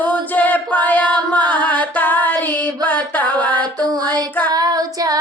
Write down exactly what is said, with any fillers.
तुझे पाया म्हातारी बतावा तू ऐका